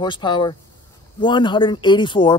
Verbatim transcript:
horsepower, one hundred eighty-four